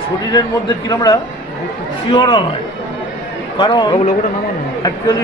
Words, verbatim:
শরীরের মধ্যে কিরকম শিহরণ হয়, কারণ অ্যাকচুয়ালি